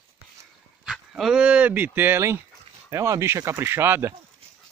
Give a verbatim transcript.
Ê, bitela, hein? É uma bicha caprichada.